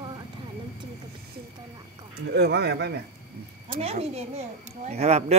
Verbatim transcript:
ถ่ายน้ำจิ้มกับจิ้มตอนหลังก่อนเออว่าแม่ว่าแม่แม่มีเด็ดแม่นี่ครับ